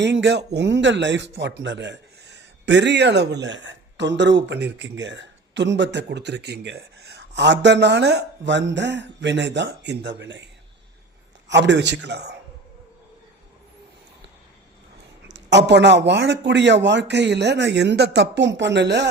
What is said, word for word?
நீங்கள் உங்கள் லைஃப் பார்ட்னரை பெரிய அளவில் தொந்தரவு பண்ணியிருக்கீங்க, துன்பத்தை கொடுத்துருக்கீங்க. அதனால் வந்த வினை தான் இந்த வினை, அப்படி வச்சுக்கலாம். அப்போ நான் வாழக்கூடிய வாழ்க்கையில் நான் எந்த தப்பும் பண்ணலை,